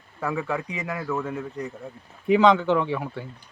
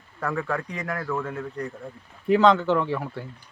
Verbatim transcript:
ਤੰਗ ਕਰਕੇ ਇਹਨਾਂ ਨੇ ਦੋ ਦਿਨ ਦੇ ਵਿੱਚ ਇਹ ਖੜਾ ਕੀਤਾ। ਕੀ ਮੰਗ ਕਰੋਗੇ ਹੁਣ ਤੁਸੀਂ?